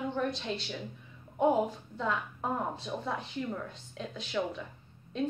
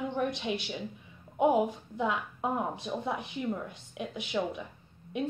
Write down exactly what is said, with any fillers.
and rotation of that arm, so of that humerus at the shoulder. In